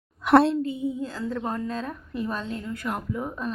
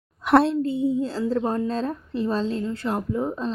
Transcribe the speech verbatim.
Hi అండి, అందరూ బాగున్నారా? ఇవాళ నేను షాప్‌లో అలా